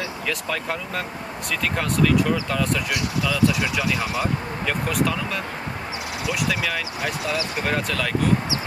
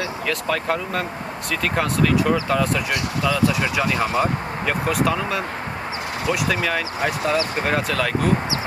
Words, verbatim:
Ես պայքարում եմ City Council-ի չորրորդ տարածաշրջանի համար եւ խոստանում եմ ոչ թե միայն այս տարածքը վերածել այգու,